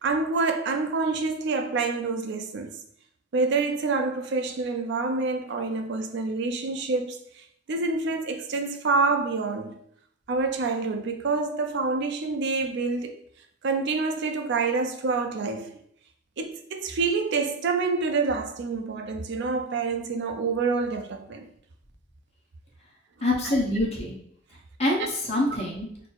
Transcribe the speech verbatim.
unco- unconsciously applying those lessons. Whether it's in our professional environment or in our personal relationships, this influence extends far beyond our childhood because the foundation they build continuously to guide us throughout life. It's it's really testament to the lasting importance, you know, of parents in our overall development. Absolutely. And something